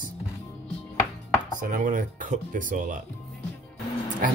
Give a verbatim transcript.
So now I'm going to cook this all up.